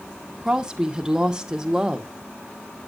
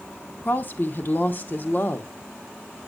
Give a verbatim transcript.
Crosby had lost his love.